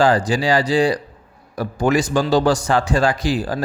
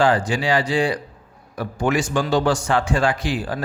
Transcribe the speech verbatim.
જેને આજે પોલીસ બંદોબસ્ત સાથે રાખી અને